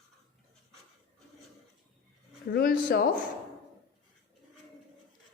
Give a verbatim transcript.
Rules of